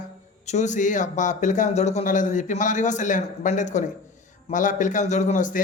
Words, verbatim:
చూసి అబ్బా పిల్లకాయలు దొడుకుని రాలేదని చెప్పి మళ్ళీ రివర్స్ వెళ్ళాను బండి ఎత్తుకొని. మళ్ళీ పిల్లకాయలు దొడుకుని వస్తే